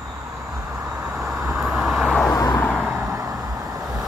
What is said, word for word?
(no speech)